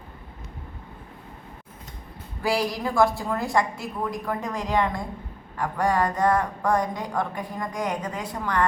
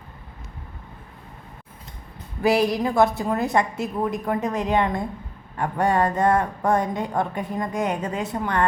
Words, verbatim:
വെയിലിന് കുറച്ചും കൂടി ശക്തി കൂടിക്കൊണ്ട് വരികയാണ്. അപ്പോൾ അതാ ഇപ്പോൾ എൻ്റെ ഉറക്കക്ഷീണമൊക്കെ ഏകദേശം മാറി.